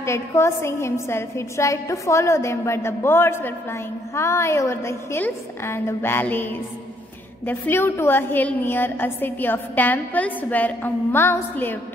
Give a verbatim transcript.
Cursing himself, he tried to follow them, but the birds were flying high over the hills and the valleys. They flew to a hill near a city of temples where a mouse lived.